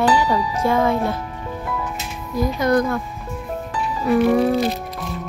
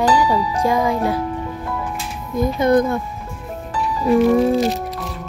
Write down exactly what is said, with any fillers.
Bé đồ chơi nè, dễ thương không? Ừ.